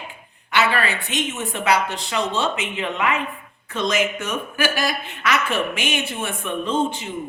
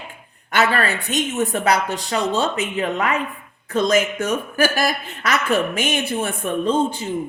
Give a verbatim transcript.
I guarantee you it's about to show up in your life, collective. I commend you and salute you.